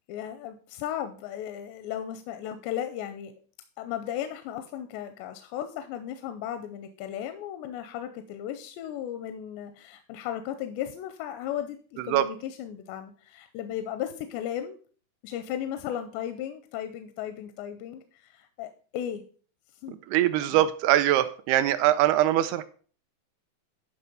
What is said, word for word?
يع صعب آآ لو ما سم لو كلا يعني مبدئيًا إحنا أصلًا ك كأشخاص إحنا بنفهم بعض من الكلام ومن حركة الوِش ومن من حركات الجسم، فهو دي بالضبط. الcommunication بتاعنا. لمّا يبقى بس كلام وشايفاني مثلًا typing، typing، typing، typing أ إيه؟ إيه بالضبط أيوه. يعني أ أنا أنا مثلًا